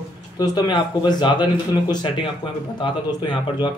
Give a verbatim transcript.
दोस्तों मैं आपको बस ज़्यादा नहीं तो मैं कुछ सेटिंग आपको यहाँ पे बताता दोस्तों। यहाँ पर जो आप